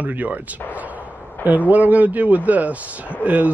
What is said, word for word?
hundred yards. And what I'm going to do with this is